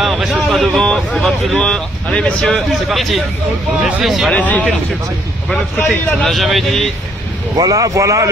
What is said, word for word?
On reste pas devant, on va plus loin. Allez messieurs, c'est parti. Allez-y. On va de l'autre côté. On l'a jamais dit. Voilà, voilà.